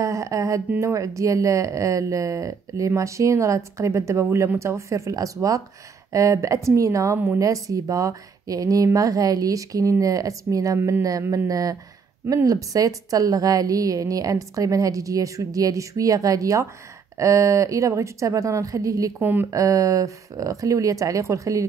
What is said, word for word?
هذا النوع ديال لي ماشين راه تقريبا دابا ولا متوفر في الاسواق باثمنه مناسبه، يعني ما غاليش. كاينين اثمنه من من من البسيط حتى الغالي، يعني انا تقريبا هذه ديال شويه ديالي شويه غاليه. أه الا بغيتو الثمن انا نخليه لكم، أه خليو لي تعليق ونخلي